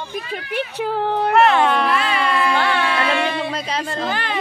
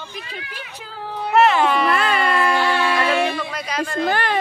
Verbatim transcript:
Picture, picture. Hi. Hi. Pag may camera.